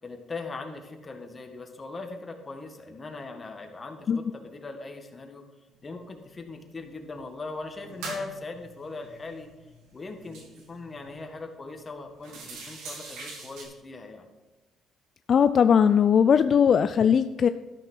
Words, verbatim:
كانت تايهة عني الفكرة اللي زي دي، بس والله فكرة كويسة إن أنا يعني يبقى عندي خطة بديلة لأي سيناريو، دي ممكن تفيدني كتير جدًا والله، وأنا شايف إنها هتساعدني في الوضع الحالي، ويمكن تكون يعني هي حاجة كويسة وهتكون بيكون إن شاء الله تغيير كويس ليها يعني. آه طبعًا، وبرضه خلّيك